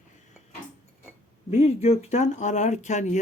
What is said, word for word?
Bir gökten ararken